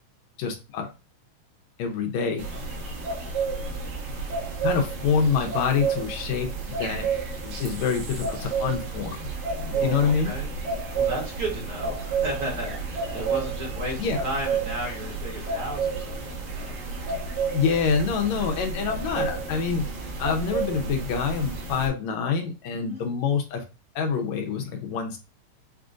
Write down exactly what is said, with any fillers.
just uh, every day, kind of formed my body to a shape that is very difficult to unform. You know what I mean? Okay. Well, that's good to know. It wasn't just wasting Yeah. time and now you're as big as a house or something. Yeah, no, no, and and I'm not. I mean, I've never been a big guy. I'm five nine, and the most I've ever weighed was like one